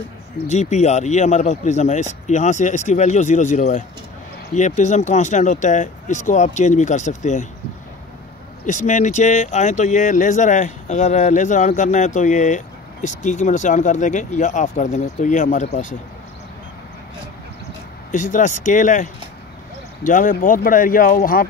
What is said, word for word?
G P R, ये हमारे पास prism है। इस यहाँ से इसकी वैल्यू ज़ीरो ज़ीरो है। ये प्रिज्म कांस्टेंट होता है, इसको आप चेंज भी कर सकते हैं। इसमें नीचे आए तो ये लेज़र है, अगर लेज़र ऑन करना है तो ये इस की की मदद से ऑन कर देंगे या ऑफ़ कर देंगे, तो ये हमारे पास है। इसी तरह स्केल है, जहाँ पे बहुत बड़ा एरिया हो वहाँ पे